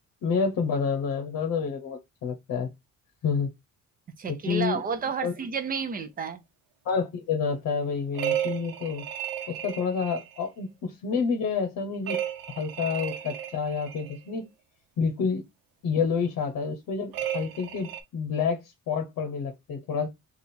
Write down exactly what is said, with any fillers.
मेरा तो बनाना है, बनाना मेरे को बहुत अच्छा लगता है। हम्म, अच्छा, केला क्योंकि वो तो हर सीजन में ही मिलता है। हाँ सीजन आता है, वही वही इसीलिए तो उसका थोड़ा सा। और उसमें भी जो है ऐसा नहीं कि हल्का कच्चा या फिर नहीं, बिल्कुल येलोइश आता है उसमें, जब हल्के के ब्लैक स्पॉट पड़ने लगते हैं थोड़ा